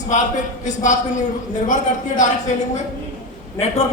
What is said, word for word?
इस बात पे किस बात पे निर्भर करती है डायरेक्ट सेलिंग में? नेटवर्क